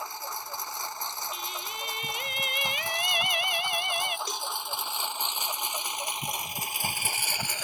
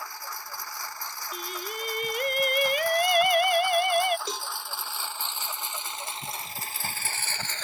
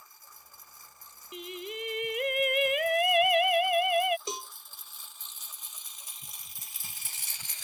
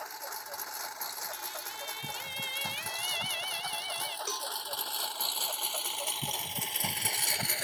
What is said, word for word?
(no speech)